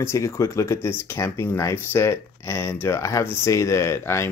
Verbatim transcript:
Take a quick look at this camping knife set, and uh, I have to say that I'm